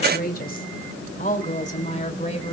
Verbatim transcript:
courageous. All girls admire bravery.